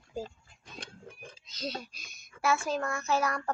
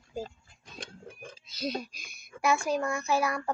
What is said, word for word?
Tapos may mga kailangan pa